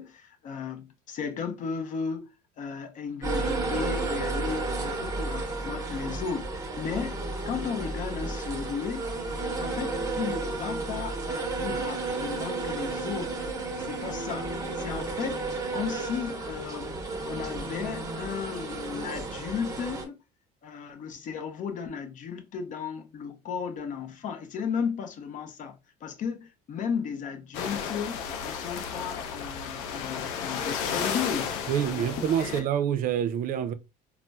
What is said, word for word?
uh, certains peuvent euh, ingurgiter et aller contre les autres. Mais quand on regarde un surdoué, en fait, il ne va pas apprendre que les autres. C'est pas ça. C'est en fait comme si euh, on avait un adulte, euh, le cerveau d'un adulte dans le corps d'un enfant. Et ce n'est même pas seulement ça. Parce que même des adultes ne sont pas euh, euh, des surdoués. Oui, justement, c'est là où je, je voulais en venir.